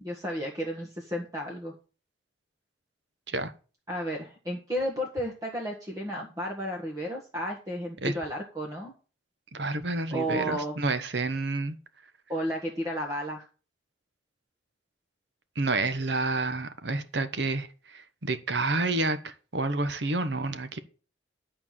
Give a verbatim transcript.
Yo sabía que era en el sesenta algo. Ya. A ver, ¿en qué deporte destaca la chilena Bárbara Riveros? Ah, este es en Es tiro al arco, ¿no? Bárbara Riveros. O, No es en. o la que tira la bala. No es la. Esta que. De kayak o algo así, o no, nada que.